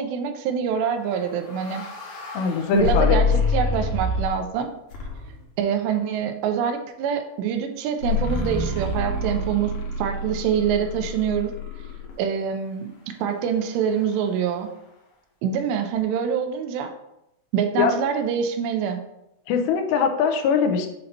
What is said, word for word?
girmek seni yorar böyle dedim. Hani Ay, güzel biraz da ifade gerçekçi etmişsin. yaklaşmak lazım. Ee, hani özellikle büyüdükçe tempomuz değişiyor. Hayat tempomuz farklı şehirlere taşınıyoruz. Ee, farklı endişelerimiz oluyor. Değil mi? Hani böyle olunca Ya beklentiler de değişmeli. kesinlikle, hatta şöyle bir